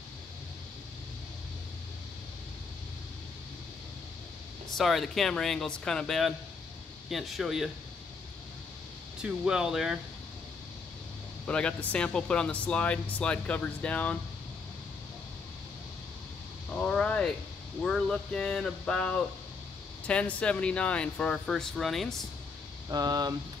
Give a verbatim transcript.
Sorry, the camera angle's kind of bad. Can't show you too well there. But I got the sample put on the slide. Slide covers down. All right, we're looking about ten seventy-nine for our first runnings. Um,